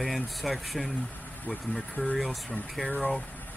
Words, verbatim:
Band section with the Mercurials from Caro.